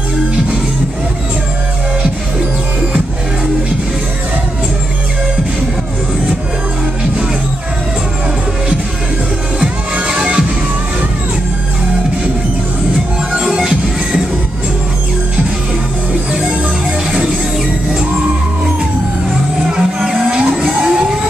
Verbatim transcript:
(no speech)